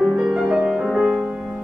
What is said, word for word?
(no speech)